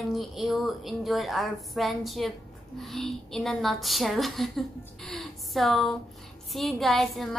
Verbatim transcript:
and you enjoyed our friendship in a nutshell. So see you guys in my